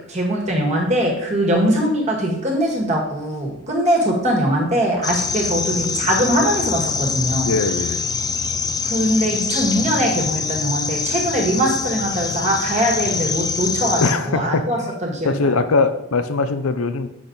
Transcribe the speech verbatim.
개봉했던 영화인데 그 영상미가 되게 끝내준다고 끝내줬던 영화인데 아쉽게 저도 되게 작은 화면에서 봤었거든요. 예, 예. 근데 이천육 년에 개봉했던 영화인데 최근에 리마스터링 한다고 해서 아 가야 되는데 못 놓쳐가지고 안 보았었던 기억이. 사실 아까 말씀하신 대로 요즘